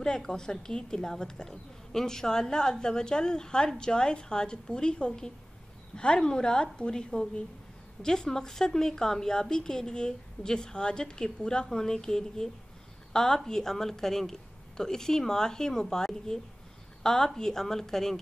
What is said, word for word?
सूरह कौसर की तिलावत करें। इंशाअल्लाह अज़्ज़ा वजल हर जायज़ हाजत पूरी होगी, हर मुराद पूरी होगी। जिस मकसद में कामयाबी के लिए, जिस हाजत के पूरा होने के लिए आप ये अमल करेंगे, तो इसी माह मुबारक आप ये अमल करेंगे